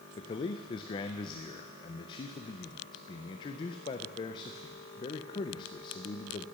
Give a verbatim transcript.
The Caliph is Grand Vizier and the chief of the eunuchs, being introduced by the fair Safie, very courteously saluted the